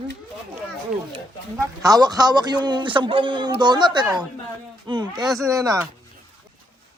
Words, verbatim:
Hawak-hawak yung isang buong donut eh, oh. Mm, kaya sila na.